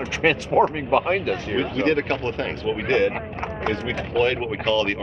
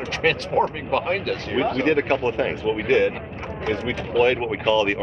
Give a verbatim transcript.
transforming behind us here. We, so. we did a couple of things. What we did is we deployed what we call the